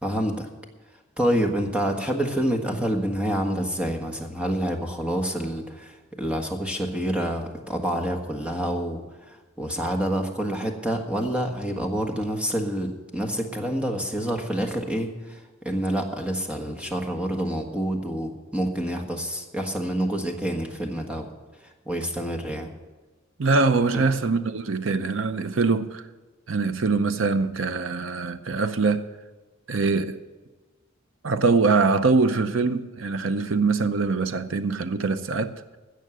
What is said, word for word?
فهمتك. طيب انت هتحب الفيلم يتقفل بنهاية عاملة ازاي مثلا؟ هل هيبقى خلاص ال- العصابة الشريرة اتقضى عليها كلها و... وسعادة بقى في كل حتة، ولا هيبقى برضه نفس ال... نفس الكلام ده بس يظهر في الآخر ايه؟ ان لأ، لسه الشر برضه موجود وممكن يحدث يحصل منه جزء تاني الفيلم ده ويستمر يعني. لا، هو مش هيحصل منه جزء تاني. احنا هنقفله هنقفله مثلا ك... كقفلة. إيه، هطول هطول في الفيلم، يعني اخلي الفيلم مثلا بدل ما يبقى ساعتين نخلوه ثلاث ساعات.